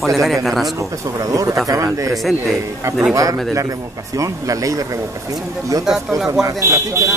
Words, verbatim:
Olegaria Carrasco, diputada federal, presente en el informe del la revocación, la ley de revocación y otras cosas más.